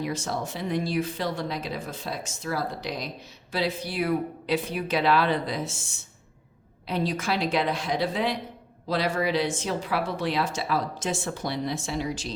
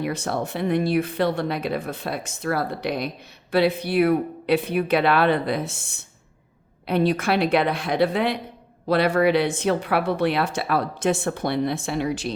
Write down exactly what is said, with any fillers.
yourself, and then you feel the negative effects throughout the day. But if you if you get out of this and you kind of get ahead of it, whatever it is, you'll probably have to out-discipline this energy.